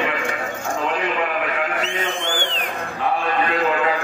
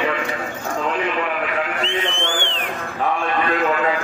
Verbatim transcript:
அந்த வழியில்